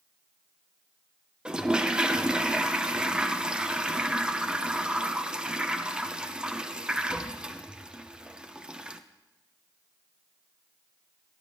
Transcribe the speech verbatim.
(no speech)